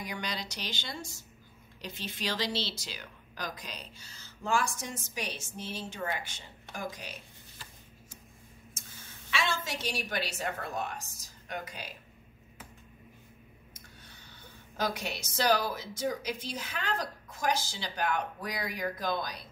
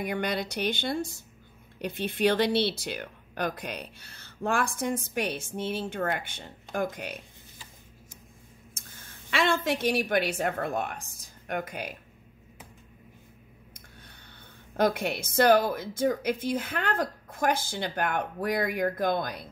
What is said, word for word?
your meditations if you feel the need to. Okay. Lost in space, needing direction. Okay. I don't think anybody's ever lost. Okay. Okay, so if you have a question about where you're going,